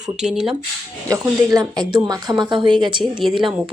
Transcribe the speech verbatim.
ফুটিয়ে নিলাম। যখন দেখলাম একদম মাখা মাখা হয়ে গেছে দিয়ে দিলাম উপর